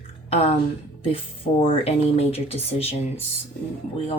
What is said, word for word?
um, before any major decisions. We